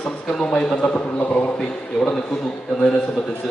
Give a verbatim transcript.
സംസ്കരണവുമായി ബന്ധപ്പെട്ടുള്ള പ്രവൃത്തി എവിടെ നിൽക്കുന്നു എന്നതിനെ സംബന്ധിച്ച്